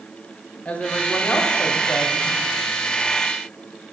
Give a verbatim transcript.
as everyone else has said.